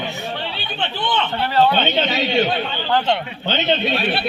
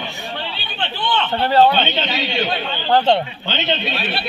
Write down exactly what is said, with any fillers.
પાણી ચાલતી